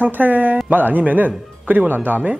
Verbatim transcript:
상태만 아니면은 끓이고 난 다음에